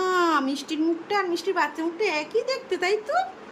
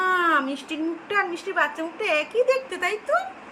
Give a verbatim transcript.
মিষ্টির মুখটা আর মিষ্টির বাচ্চা মুখটা একই দেখতে, তাই তো?